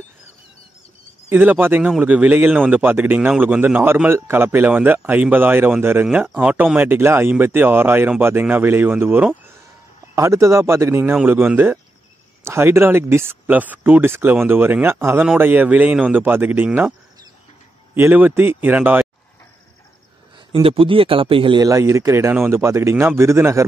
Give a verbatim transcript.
இதில் பார்த்தீங்கன்னா உங்களுக்கு விலைகள்னு வந்து பார்த்துக்கிட்டிங்கன்னா உங்களுக்கு வந்து நார்மல் கலப்பையில் வந்து ஐம்பதாயிரம் வந்துடுங்க. ஆட்டோமேட்டிக்கில் ஐம்பத்தி ஆறாயிரம் பார்த்தீங்கன்னா விலை வந்து வரும். அடுத்ததாக பார்த்துக்கிட்டிங்கன்னா உங்களுக்கு வந்து ஹைட்ராலிக் டிஸ்க் ப்ளஸ் டூ டிஸ்கில் வந்து வருங்க. அதனுடைய விலைன்னு வந்து பார்த்துக்கிட்டிங்கன்னா எழுபத்தி இரண்டாயிரம். இந்த புதிய கலப்பைகள் எல்லாம் இருக்கிற இடம்னு வந்து பார்த்துக்கிட்டிங்கன்னா விருதுநகர்